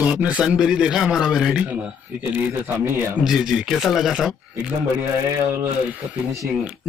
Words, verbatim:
तो आपने सनबेरी देखा हमारा वैरायटी चलिए सामने ही है जी जी, कैसा लगा साहब? एकदम बढ़िया है और इसका फिनिशिंग